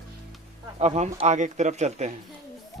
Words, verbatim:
अब हम आगे की तरफ चलते हैं।